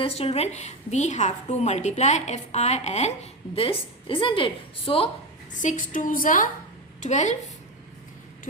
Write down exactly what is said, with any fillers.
children, we have to multiply Fi and this, isn't it? So six twos are twelve.